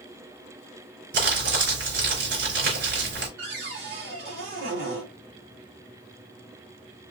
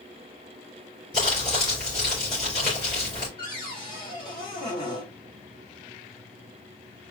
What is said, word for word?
(no speech)